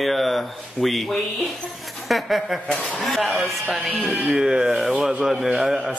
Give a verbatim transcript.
Uh, we. We. That was funny. Yeah, it was, wasn't it? I, I